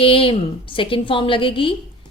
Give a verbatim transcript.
came, second form लगेगी